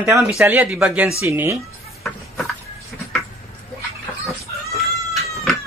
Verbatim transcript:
Teman-teman bisa lihat di bagian sini